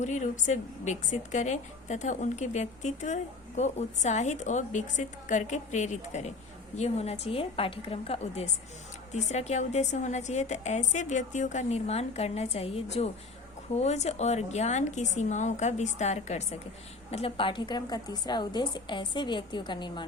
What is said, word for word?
पूरी रूप से विकसित करें तथा उनके व्यक्तित्व को उत्साहित और विकसित करके प्रेरित करें। ये होना चाहिए पाठ्यक्रम का उद्देश्य। तीसरा क्या उद्देश्य होना चाहिए, तो ऐसे व्यक्तियों का निर्माण करना चाहिए जो खोज और ज्ञान की सीमाओं का विस्तार कर सके। मतलब पाठ्यक्रम का तीसरा उद्देश्य ऐसे व्यक्तियों का निर्माण